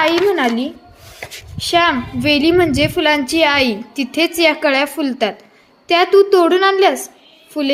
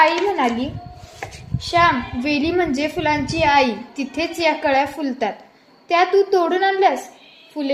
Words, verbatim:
आई म्हणाली, श्याम, वेली म्हणजे फुलांची आई. तिथेच या कळ्या फुलतात. त्या तू तोडून आणल्यास?